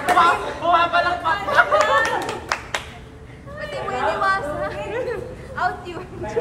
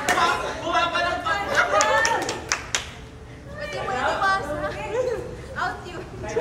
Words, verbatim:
Buha pa lang pa!